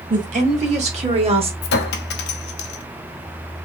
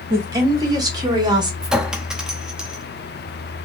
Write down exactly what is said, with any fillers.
with envious curiosity.